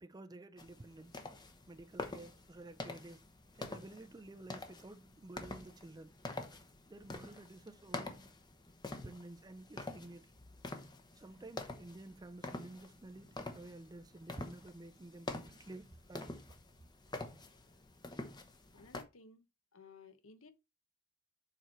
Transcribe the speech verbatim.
because they get independence, medical care, social activities, and ability to live life without burdening the children. Their model reduces overdependence and gives dignity. Sometimes Indian families unintentionally take away elders' independence by making them completely passive. Another thing, uh, Indian